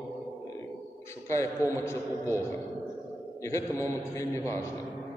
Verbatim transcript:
шукае помачы ў Бога. І гэты момант вельмі важны.